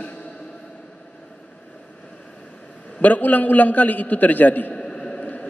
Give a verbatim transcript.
Berulang-ulang kali itu terjadi.